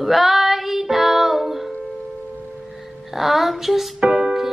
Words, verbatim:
Right now, I'm just broken.